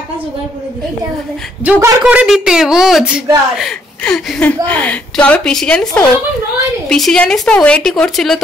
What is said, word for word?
টাকা জোগাড় করে দিতে এটা হবে জোগাড় করে দিতে বুঝ জোগাড় জোগাড় তবে পিসি জানিস তো পিসি জানিস তো ওয়েটই করছিল